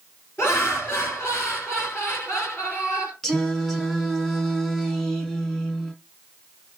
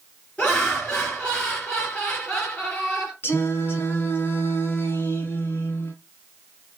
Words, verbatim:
Time.